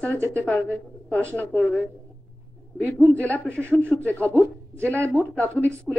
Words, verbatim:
তারা যেতে পারবে, পড়াশোনা করবে। বীরভূম জেলা প্রশাসন সূত্রে খবর, জেলায় মোট প্রাথমিক স্কুলে